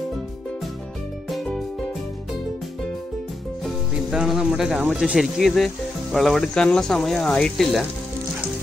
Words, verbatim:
ഇതാണ് നമ്മുടെ രാമച്ചൻ. ശരിക്കും ഇത് വിളവെടുക്കാനുള്ള സമയം ആയിട്ടില്ല.